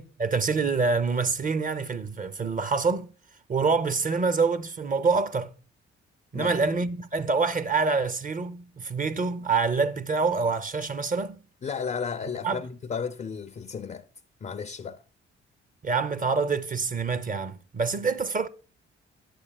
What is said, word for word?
تمثيل الممثلين يعني في ال- في اللي حصل، ورعب السينما زود في الموضوع اكتر. انما ما الانمي انت واحد قاعد على سريره في بيته على اللاب بتاعه او على الشاشه مثلا. لا لا لا، الافلام دي بتتعرض في ال- في السينمات، معلش بقى. يا عم اتعرضت في السينمات يا عم، بس انت انت اتفرجت